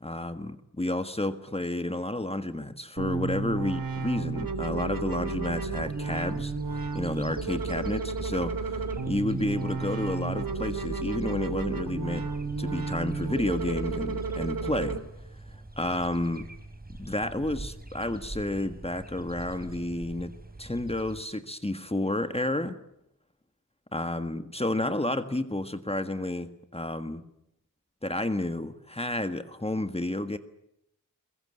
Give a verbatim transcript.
Um, we also played in a lot of laundromats for whatever re reason. A lot of the laundromats had cabs, you know, the arcade cabinets. So you would be able to go to a lot of places, even when it wasn't really meant to be time for video games and, and play. Um, that was, I would say, back around the Nintendo sixty-four era. Um, so not a lot of people, surprisingly, um, that I knew had home video games.